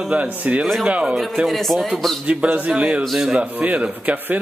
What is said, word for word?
Seria legal ter um ponto de brasileiro dentro da feira, porque a feira